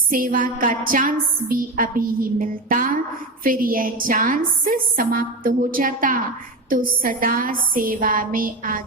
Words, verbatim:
सेवा का चांस भी अभी ही मिलता, फिर यह चांस समाप्त हो जाता, तो सदा सेवा में आ